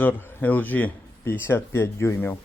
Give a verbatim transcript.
ел джі п'ятдесят п'ять дюймів.